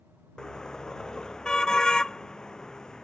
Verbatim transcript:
(no speech)